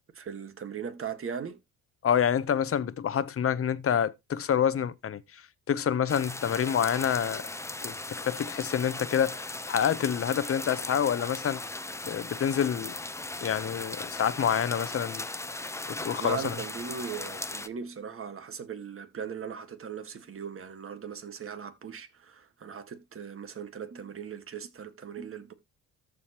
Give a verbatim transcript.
في التمرينة بتاعتي يعني. اه يعني انت مثلا بتبقى حاطط في دماغك ان انت تكسر وزن، يعني تكسر مثلا تمارين معينة تكتفي تحس ان انت كده حققت الهدف اللي انت عايز تحققه، ولا مثلا بتنزل يعني ساعات معينة مثلا وتقول لا خلاص انا انا. تمريني تمريني بصراحة على حسب البلان اللي انا حاططها لنفسي في اليوم. يعني النهاردة مثلا سي هلعب بوش، انا حاطط مثلا تلات تمارين للتشيست، تلات تمارين